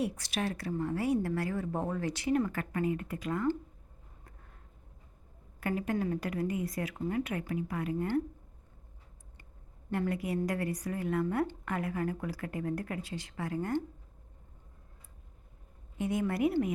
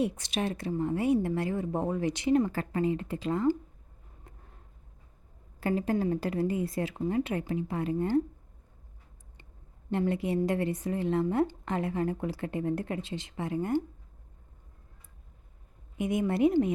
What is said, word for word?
Extra இருக்கிற மாவை இந்த மாதிரி ஒரு பவுல் வச்சு நம்ம கட் பண்ணி எடுத்துக்கலாம். கண்டிப்பாக இந்த மெத்தட் வந்து ஈஸியாக இருக்குங்க, ட்ரை பண்ணி பாருங்கள். நம்மளுக்கு எந்த விரிசலும் இல்லாமல் அழகான கொழுக்கட்டை வந்து கிடச்சி வச்சு பாருங்கள். இதே மாதிரி நம்ம